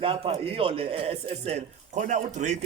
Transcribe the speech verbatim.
lapha iyo le S S L khona uDrake